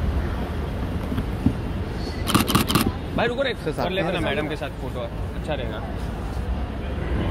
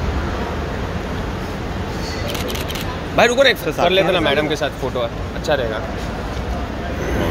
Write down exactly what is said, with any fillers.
भाई रुको ना, कर लेते ना मैडम के साथ फोटो, अच्छा रहेगा।